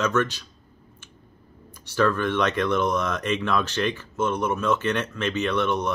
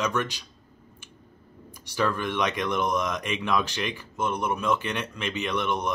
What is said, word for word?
beverage. Serve it like a little uh, eggnog shake, a little, little milk in it, maybe a little